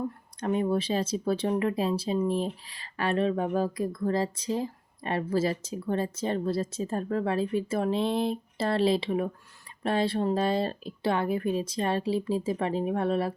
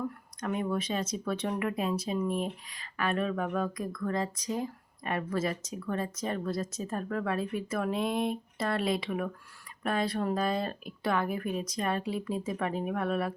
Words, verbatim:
আমি বসে আছি প্রচণ্ড টেনশন নিয়ে, আর ওর বাবা ওকে ঘোরাচ্ছে আর বোঝাচ্ছে ঘোরাচ্ছে আর বোঝাচ্ছে। তারপর বাড়ি ফিরতে অনেকটা লেট হলো, প্রায় সন্ধ্যায় একটু আগে ফিরেছি, আর ক্লিপ নিতে পারিনি, ভালো লাগ